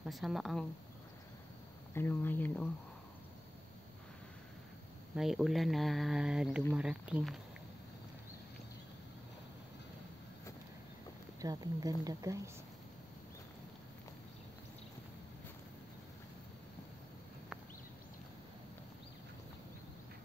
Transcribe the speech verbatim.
Masama ang ano ngayon, oh. May ulan na dumarating. Grabing ganda, guys.